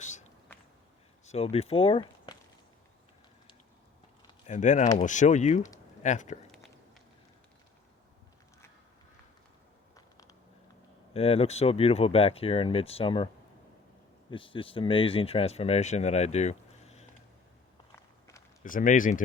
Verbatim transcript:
works. So before, and then I will show you after. Yeah, it looks so beautiful back here in midsummer. It's just amazing transformation that I do. It's amazing to